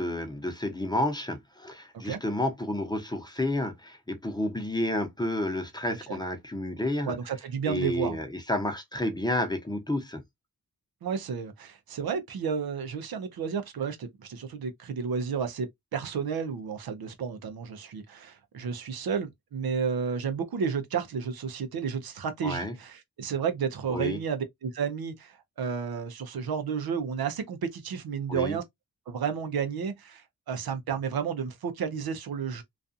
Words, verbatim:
de de ce dimanche, OK. justement pour nous ressourcer et pour oublier un peu le stress qu'on OK. a accumulé Ouais, donc ça te fait du bien de les et voir. heu et ça marche très bien avec nous tous. Ouais, c'est, c'est vrai. Puis, heu, j'ai aussi un autre loisir parce que, voilà, je t'ai je t'ai surtout décrit des loisirs assez personnels ou en salle de sport notamment, je suis je suis seul. Mais, heu, j'aime beaucoup les jeux de cartes, les jeux de société, les jeux de stratégie Ouais, et c'est vrai que d'être oui, réuni avec des amis, heu, sur ce genre de jeu où on est assez compétitif mine de rien, oui, vraiment gagner, heu, ça me permet vraiment de me focaliser sur le jeu.